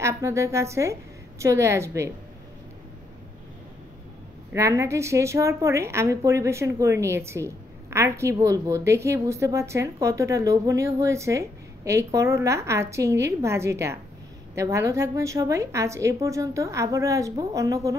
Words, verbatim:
আপনাদের কাছে চলে আসবে। রান্নাটি শেষ হওয়ার পরে আমি পরিবেশন করে নিয়েছি। আর কি বলবো, দেখেই বুঝতে পাচ্ছেন কতটা লোভনীয় হয়েছে এই করলা আর চিংড়ির ভাজিটা। তা ভালো থাকবেন সবাই। আজ এই পর্যন্ত, আবারও আসবো অন্য কোনো